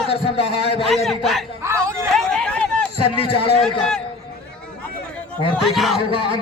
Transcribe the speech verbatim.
आकर्षण रहा है भाई अभी तक सन्नी चाड़ौल का, और देखना होगा